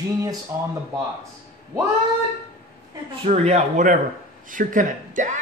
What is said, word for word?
Genius on the box. What? Sure, yeah, whatever. Sure kind of